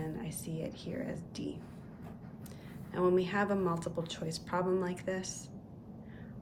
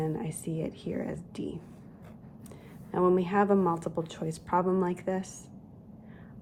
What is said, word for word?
and I see it here as D. Now when we have a multiple choice problem like this,